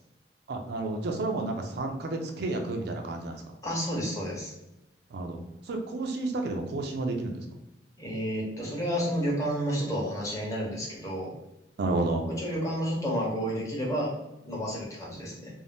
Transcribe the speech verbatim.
あ、なるほど。じゃあそれもなんかさんかげつ契約みたいな感じなんですか？あ、そうです、そうです。なるほど。それ更新したければ更新はできるんですか？えーっと、それはその旅館の人とお話し合いになるんですけど、なるほど。一応旅館の人とまあ合意できれば伸ばせるって感じですね。